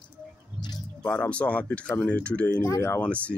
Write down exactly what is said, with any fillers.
But I'm so happy to come in here today anyway. I want to see